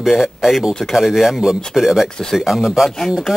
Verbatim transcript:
be able to carry the emblem, Spirit of Ecstasy, and the badge. And the